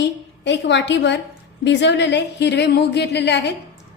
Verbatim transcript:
एक वाटीभर भिजवलेले हिरवे मूग घेतलेले आहेत.